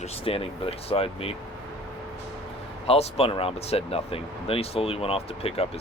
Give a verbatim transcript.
are standing beside me. Hal spun around but said nothing, and then he slowly went off to pick up his